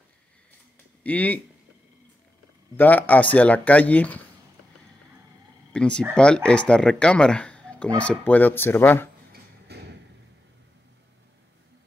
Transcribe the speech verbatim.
y da hacia la calle principal esta recámara, como se puede observar.